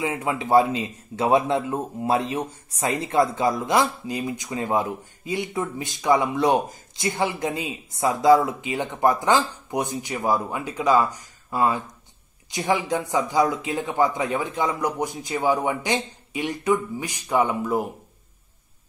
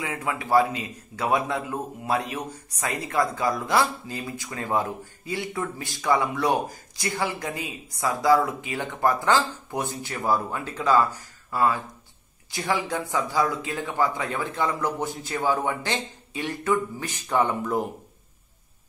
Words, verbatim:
లేనటువంటి వారిని గవర్నర్లు మరియు సైనికాధికారులుగా నియమించుకునేవారు. ఇల్టుడ్మిష్ కాలంలో చిహల్గని సర్దారులు కీలక పాత్ర పోషించేవారు. అంటే ఇక్కడ చిహల్గన్ సర్దారులు కీలక పాత్ర ఎవరి కాలంలో పోషించేవారు అంటే ఇల్టుడ్మిష్ కాలంలో.